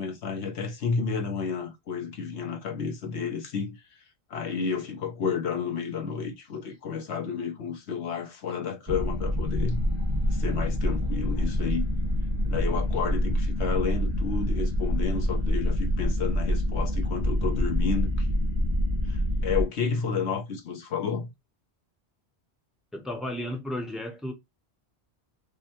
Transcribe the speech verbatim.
mensagem até cinco e meia da manhã, coisa que vinha na cabeça dele, assim. Aí eu fico acordando no meio da noite, vou ter que começar a dormir com o celular fora da cama para poder ser mais tranquilo nisso aí. Daí eu acordo e tenho que ficar lendo tudo e respondendo, só que daí eu já fico pensando na resposta enquanto eu tô dormindo. É o que de Florianópolis que você falou? Eu tô avaliando o projeto